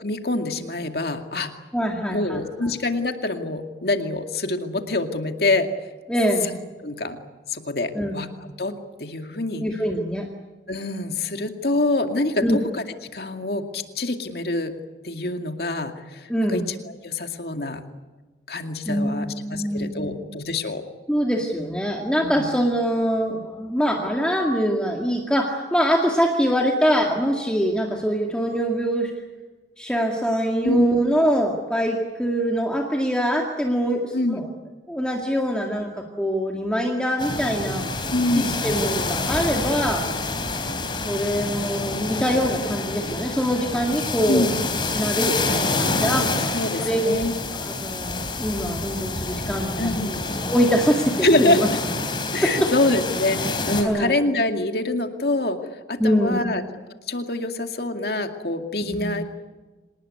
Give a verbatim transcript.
見込んでしまえば、あ、はいはいもうそのはいはい。時間になったらもう何をするのも手を止めて、えさんえ。ぷんかんそこでワークアうん。ウトっていう風にいう風にね。うん、すると、何かうん。どこかで時間をきっちり決めるっていうのが、なんか一番うん。良さそうな感じうーだはしますけれど、ん。どうでしょう？そうですよね。なんかその、ま、アラームがいいか、ま、あとさっき言われた、もしなんかそういう糖尿病者さんうん。用のバイクのアプリがあっても、すもうん。同じようななんかこうリマインダーみたいなうん。システムがあれば、それも似たような感じですよね。その時間にこううん。鳴る感じで、あ、もうそうですこれ、あの、ね。今運動する時間みたいなうん。追い出させてくれます。そうですね。うん、カレンダーに入れるのと、あうとはん。ちょっとちょうど良さそうなこうビギナー